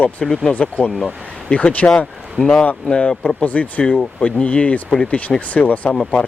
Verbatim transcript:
абсолютно законно. І хоча на пропозицію однієї з політичних сил, а саме партії,